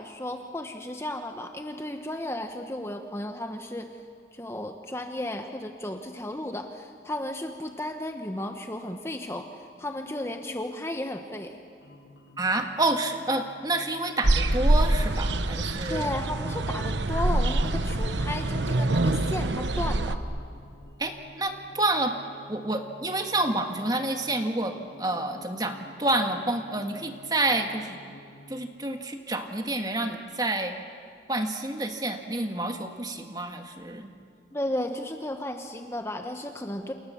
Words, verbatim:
说或许是这样的吧，因为对于专业的来说，就我有朋友他们是就专业或者走这条路的，他们是不单单羽毛球很费球，他们就连球拍也很费。啊，哦是，呃，那是因为打得多是吧？还是？对，他们是打得多了，然后那个球拍中间的那个线它断了。哎，那断了，我我因为像网球，它那个线如果呃怎么讲断了，帮呃你可以再就是就是就是去找那个店员让你再换新的线，那个羽毛球不行吗？还是？对对，就是可以换新的吧，但是可能对